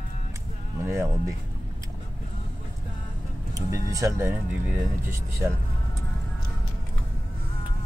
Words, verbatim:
Muna yan, ubi. Ubi disal dahil, hindi nila ni Chis disal.